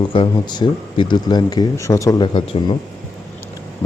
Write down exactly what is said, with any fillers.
কারণ হচ্ছে বিদ্যুৎ লাইনকে সচল রাখার জন্য